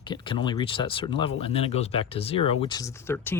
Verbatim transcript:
can only reach that certain level, and then it goes back to zero, which is the thirteen.